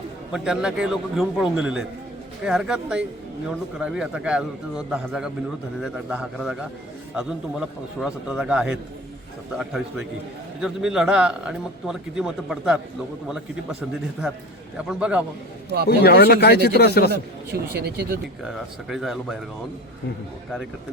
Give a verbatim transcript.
पण त्यांना काही लोक घेऊन पळून गेलेले आहेत. काही हरकत नाही, निवडणूक करावी. आता काय अजून दहा जागा बिनविरोध झालेल्या आहेत, दहा अकरा जागा अजून तुम्हाला सोळा सतरा जागा आहेत सत्तर अठ्ठावीसपैकी. त्याच्यावर तुम्ही लढा आणि मग तुम्हाला किती मतं पडतात, लोक तुम्हाला किती पसंती देतात ते आपण बघावं. काय चित्र असेल शिवसेनेचे सकाळी जायला बाहेर गावून कार्यकर्ते